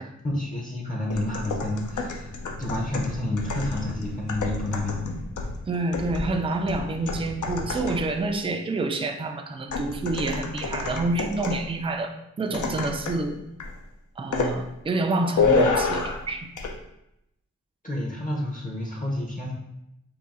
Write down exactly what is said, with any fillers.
跟你学习可能没那么跟，就完全不是你特长的几分，你也不能。对对，很难两边兼顾。所以我觉得那些就有些人他们可能读书也很厉害，然后运动也厉害的那种，真的是呃有点望尘莫及的，就是。对他那种属于超级天才，